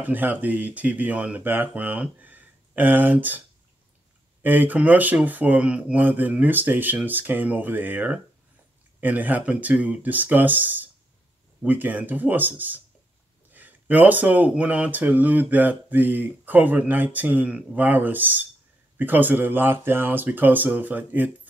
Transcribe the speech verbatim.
and have the T V on in the background, and a commercial from one of the news stations came over the air, and it happened to discuss weekend divorces. It also went on to allude that the COVID nineteen virus, because of the lockdowns, because of it